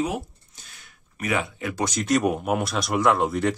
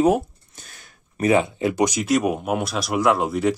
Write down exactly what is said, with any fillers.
Mirad, el positivo vamos a soldarlo directamente